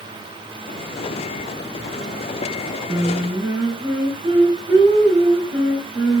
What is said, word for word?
(no speech)